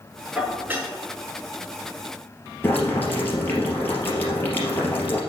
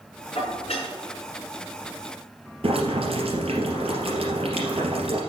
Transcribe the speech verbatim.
(no speech)